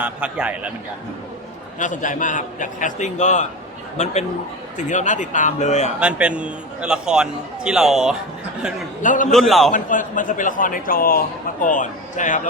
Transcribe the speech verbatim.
พักใหญ่แล้วเหมือนกันน่าสนใจมากครับจากแคสติ้งก็มันเป็นสิ่งที่เราน่าติดตามเลยอ่ะมันเป็นละครที่เรารุ่นเรามันมันเคยเป็นละครในจอมาก่อนใช่ครับ